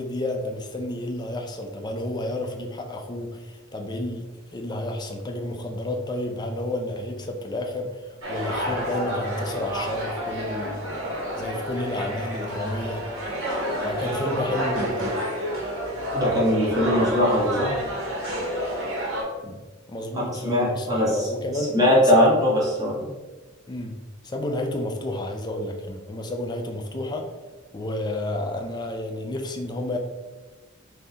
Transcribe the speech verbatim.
دقيقة انت مستني ايه اللي هيحصل، طب هل هو هيعرف يجيب حق اخوه، طب ايه ال- إيه اللي هيحصل، تاجر المخدرات طيب هل هو اللي هيكسب في الاخر ولا الخير دايما هينتصر على الشر في كل ال- زي في كل الاعمال الاجرامية. فكان فيلم حلو جدا. ده كان فيلم مصلحة صح؟ أنا مظبوط فيلم سمعت أنا مصلحة س- وكمان سمعت عنه سابوا بس. مم. سابوا نهايته مفتوحة، عايز اقول لك يعني هما سابوا نهايته مفتوحة، وانا يعني نفسي ان هما